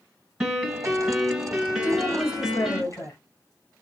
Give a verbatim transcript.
Do not waste this letter, Andre.